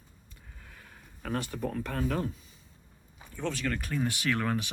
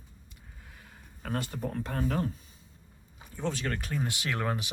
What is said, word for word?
And that's the bottom pan done. You've obviously got to clean the seal around the